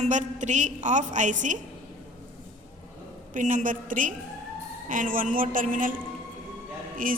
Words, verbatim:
number three of I C, pin number three, and one more terminal is